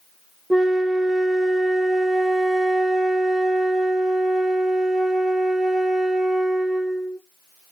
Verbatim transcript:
(no speech)